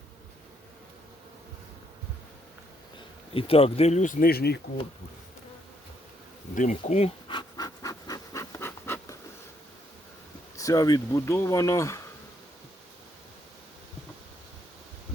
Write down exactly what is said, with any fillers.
І так, дивлюсь нижній корпус. Димку. Ця відбудована